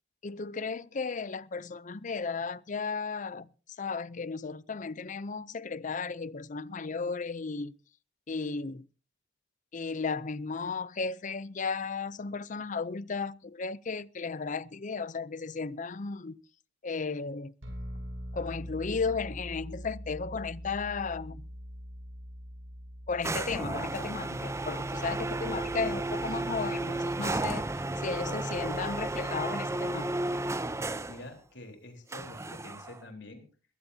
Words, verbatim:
¿Y tú crees que las personas de edad ya, sabes, que nosotros también tenemos secretarias y personas mayores y, y, y las mismos jefes ya son personas adultas? ¿Tú crees que, que les agrada esta idea? O sea, que se sientan eh, como incluidos en, en este festejo con esta, con este tema, con esta temática, porque tú sabes que esta temática es un poco más joven, entonces no sé si ellos se sientan reflejados en esa temática. Mira que esto es lo que pensé también,